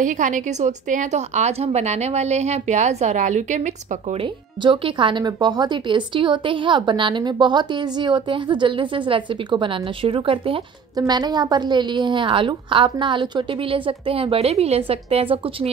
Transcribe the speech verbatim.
ही खाने की सोचते हैं तो आज हम बनाने वाले हैं प्याज और आलू के मिक्स पकोड़े, जो कि खाने में बहुत ही टेस्टी होते हैं और बनाने में बहुत इजी होते हैं। तो जल्दी से इस रेसिपी को बनाना शुरू करते हैं। तो मैंने यहाँ पर ले लिए हैं आलू। आप ना आलू छोटे भी ले सकते हैं, बड़े भी ले सकते हैं, ऐसा कुछ नहीं